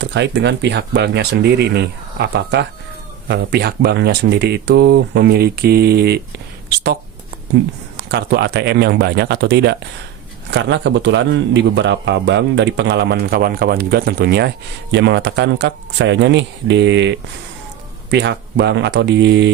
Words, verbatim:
terkait dengan pihak banknya sendiri nih. Apakah eh, pihak banknya sendiri itu memiliki stok kartu A T M yang banyak atau tidak? Karena kebetulan di beberapa bank, dari pengalaman kawan-kawan juga tentunya, yang mengatakan, Kak, sayangnya nih di pihak bank atau di